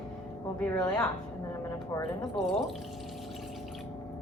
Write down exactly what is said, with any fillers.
will be really off. And then I'm going to pour it in the bowl.